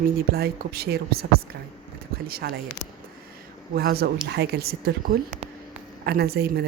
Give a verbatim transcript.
مني بلايك وبشير وبسبسكرايب، ما تبخليش عليا. وعاوزة اقول حاجة لست الكل، انا زي ما